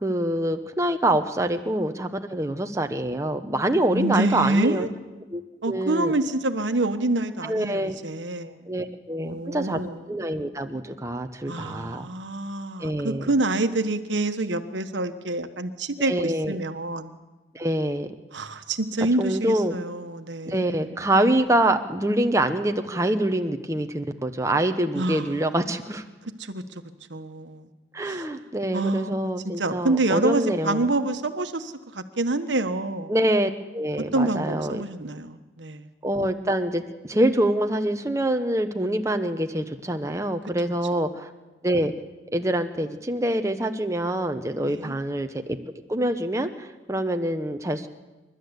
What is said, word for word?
그 큰아이가 아홉 살이고 작은아이가 여섯 살이에요. 많이 어린 나이도 네. 아니에요 어 사실은. 그러면 진짜 많이 어린 나이도 아니네요 네. 이제. 네네. 혼자 자주 오. 크는 아이입니다 모두가 둘 다. 아. 그 네. 큰 아이들이 계속 옆에서 이렇게 약간 치대고 네. 있으면 네. 진짜 그러니까 종종 힘드시겠어요. 네 네. 가위가 눌린 게 아닌데도 가위 눌린 느낌이 드는 거죠. 아이들 무게에 눌려 가지고. 그쵸, 그쵸, 그쵸. 네. 아 그래서 진짜 진짜 근데 여러 가지 어렵네요. 방법을 써 보셨을 것 같긴 한데요. 네. 네. 어떤 방법을 써 맞아요. 보셨나요? 네. 어 일단 이제 제일 좋은 건 사실 수면을 독립하는 게 제일 좋잖아요. 그쵸, 그래서 그쵸. 네. 애들한테 이제 침대를 사 주면 이제 너희 네. 방을 이제 예쁘게 꾸며 주면 그러면은 잘 수